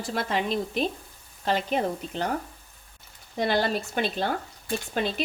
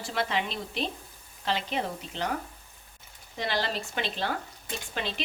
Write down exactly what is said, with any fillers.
கொஞ்சமாக தண்ணி ஊற்றி கலக்கி அதை ஊற்றிக்கலாம். இதை நல்லா மிக்ஸ் பண்ணிக்கலாம். மிக்ஸ் பண்ணிவிட்டு